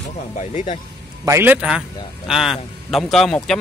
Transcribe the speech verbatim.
Nó khoảng bảy lít đây. bảy lít hả? Dạ, à, động cơ một chấm